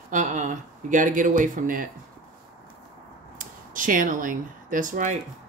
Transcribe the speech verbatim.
Uh-uh. You got to get away from that. Channeling. That's right.